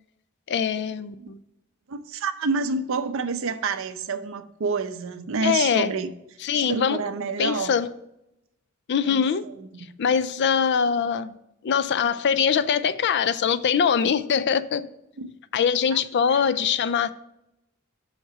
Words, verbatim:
É, fala mais um pouco para ver se aparece alguma coisa, né, É, sobre sim, vamos estruturar melhor. pensando. Uhum. Pensando. Mas, ah, nossa, a feirinha já tem até cara, só não tem nome. Aí a gente pode chamar.